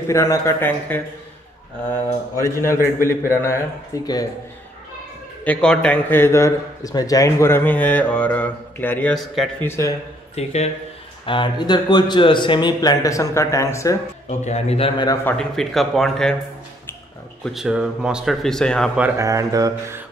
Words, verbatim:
पिराना का टैंक है, original red बेली पिराना है। ठीक है, एक और टैंक है इधर, इसमें जाइंट गोरामी है और क्लैरियस कैटफिश है। ठीक है, एंड इधर कुछ सेमी प्लांटेशन का टैंक्स है। ओके, एंड इधर मेरा फोर्टीन फीट का पॉन्ड है, कुछ मॉन्स्टर फिश है यहाँ पर, एंड